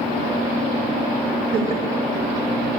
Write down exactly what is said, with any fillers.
(no speech)